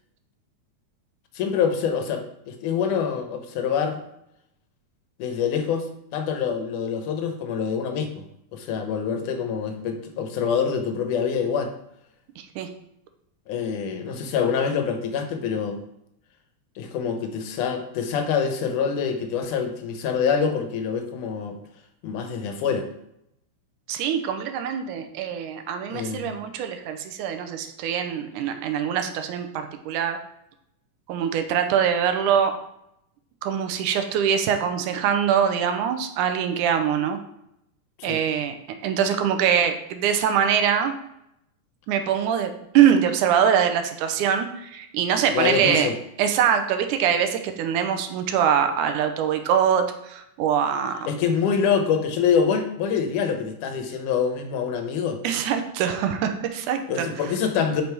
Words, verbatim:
Siempre observo, o sea, es, es bueno observar desde lejos tanto lo, lo de los otros como lo de uno mismo. O sea, volverte como espect- observador de tu propia vida igual. Eh, no sé si alguna vez lo practicaste, pero es como que te, sa- te saca de ese rol de que te vas a victimizar de algo porque lo ves como más desde afuera. Sí, completamente. Eh, a mí me sirve Eh, mucho el ejercicio de, no sé, si estoy en, en, en alguna situación en particular, como que trato de verlo como si yo estuviese aconsejando, digamos, a alguien que amo, ¿no? sí, Eh, entonces como que de esa manera me pongo de, de observadora de la situación y no sé, del lado ponerle tuyo. exacto, viste que hay veces que tendemos mucho a- al auto boicot o Es a... que es muy loco que yo le digo, ¿vos, vos le dirías lo que le estás diciendo a vos mismo a un amigo? Exacto, exacto. Pues, ¿por qué sos tan